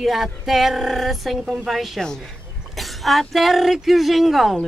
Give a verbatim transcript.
A terra sem compaixão, a terra que os engole.